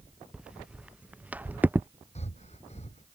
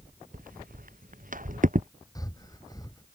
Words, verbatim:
(no speech)